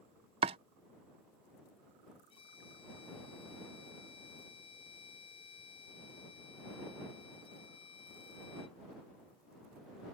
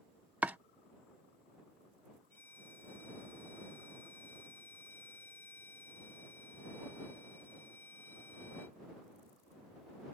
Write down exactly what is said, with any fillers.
(no speech)